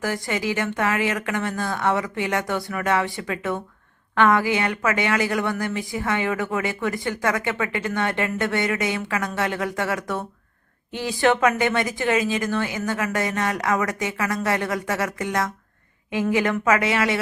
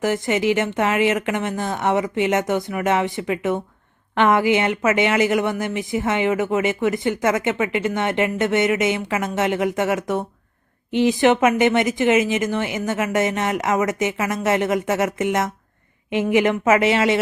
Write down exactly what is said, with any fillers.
ശരീരം താഴെയിറക്കണമെന്ന് അവർ പീലാത്തോസിനോട് ആവശ്യപ്പെട്ടു. ആകയാൽ പടയാളികൾ വന്ന് മിശിഹായോടുകൂടെ കുരിശിൽ തറയ്ക്കപ്പെട്ടിരുന്ന രണ്ടുപേരുടെയും കണങ്കാലുകൾ തകർത്തു. ഈശോ പണ്ടേ മരിച്ചു കഴിഞ്ഞിരുന്നു എന്ന് കണ്ടതിനാൽ അവിടുത്തെ കണങ്കാലുകൾ തകർത്തില്ല. എങ്കിലും പടയാളികൾ